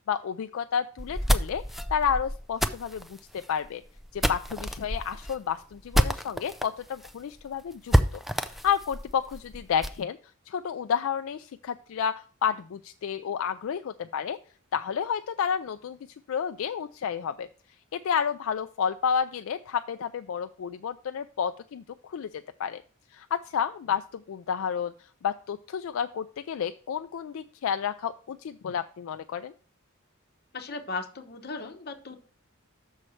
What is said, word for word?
বা অভিজ্ঞতা তুলে ধরলে তারা আরো স্পষ্টভাবে বুঝতে পারবে যে পাঠ্য বিষয়ে আসল বাস্তব জীবনের সঙ্গে কতটা ঘনিষ্ঠভাবে যুক্ত। আর কর্তৃপক্ষ যদি দেখেন ছোট উদাহরণে শিক্ষার্থীরা পাঠ বুঝতে ও আগ্রহী হতে পারে, তাহলে হয়তো তারা নতুন কিছু প্রয়োগে উৎসাহী হবে। এতে আরো ভালো ফল পাওয়া গেলে ধাপে ধাপে বড় পরিবর্তনের পথও কিন্তু খুলে যেতে পারে। আচ্ছা, বাস্তব উদাহরণ বা তথ্য জোগাড় করতে গেলে কোন কোন দিক খেয়াল রাখা উচিত বলে আপনি মনে করেন? আসলে বাস্তব উদাহরণ বা